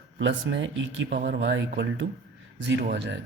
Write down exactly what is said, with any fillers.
Plus में ई की power Y equal to zero आ जाएगा।